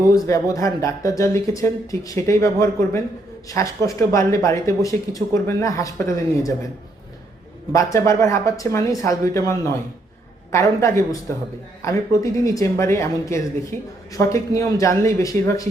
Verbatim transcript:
Dose ব্যবধান doctor যা লিখেছেন ঠিক সেটাই ব্যবহার করবেন। শ্বাসকষ্ট বাড়লে বাড়িতে বসে কিছু করবেন না, হাসপাতালে নিয়ে যাবেন। বাচ্চা বারবার হাঁপাচ্ছে মানেই সালবিউটামল নয়, কারণটা আগে বুঝতে হবে। আমি প্রতিদিনই চেম্বারে এমন কেস দেখি। সঠিক নিয়ম জানলেই বেশিরভাগ